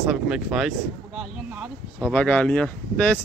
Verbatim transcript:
Sabe como é que faz? Galinha nada. Salvar a galinha. Desce.